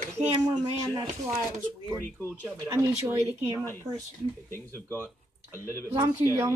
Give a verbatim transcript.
cameraman, that's why it was weird. I'm usually the camera person. Things have got a little bit. I'm too young.